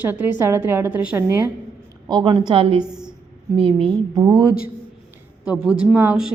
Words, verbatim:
છત્રીસ સાડત્રીસ આડત્રીસ અને ઓગણચાલીસ મીમી ભુજ, તો ભુજમાં આવશે